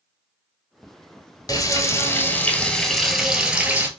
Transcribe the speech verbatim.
(no speech)